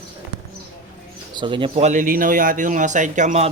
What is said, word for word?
So ganyan po kalilinaw yung ating mga sidecam mga